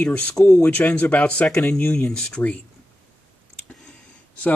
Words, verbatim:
School, which ends about second and Union Street.